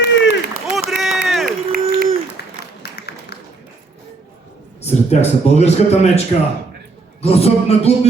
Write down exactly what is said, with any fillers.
Сред тях са българската мечка, гласът на клубни